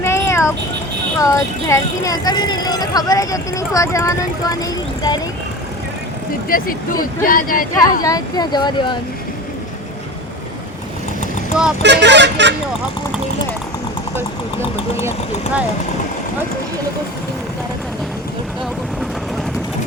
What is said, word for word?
મેં ઘેરથી નીકળીને એટલે એને ખબર જ હતી નહીં શું જવાનું શું નહીં, ડાયરેક્ટ સીધે સીધું જ્યાં જાય ત્યાં જાય ત્યાં જવા દેવાનું. તો આપણે ઓહાપુર જઈને બધું અહીંયાથી દેખાય. એ લોકો શૂટિંગ ઉતારે છે ને